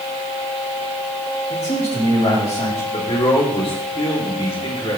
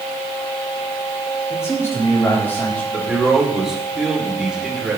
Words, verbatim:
It seems to me rather strange that the road was filled with these interesting